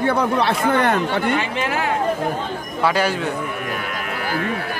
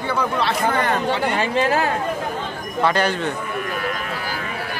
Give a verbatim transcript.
পাটে আসবে।